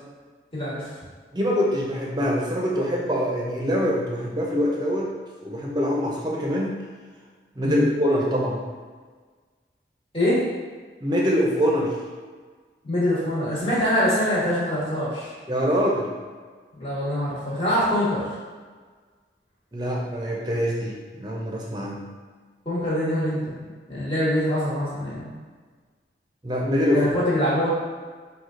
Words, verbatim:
كده عارف. دي ما كنتش باحبها، بس أنا كنت باحب آه، يعني اللعبة اللي كنت باحبها في الوقت دوّة وباحب ألعبها مع أصحابي كمان Medal of Honor طبعًا. ايه؟ Medal of Honor. ميدل اوف اونر سمعت عنها بس انا ما لعبتهاش، ما عرفتهاش. يا راجل! لا والله ما اعرفهاش، انا اعرف كونكر. لأ ما لعبتهاش دي، أنا أول مرّة أسمع عنها. كونكر دي جامده جدا، يعني اللعبه دي عظمه اصلا يعني. لأ Medal of. يعني اخواتي بيلعبوها،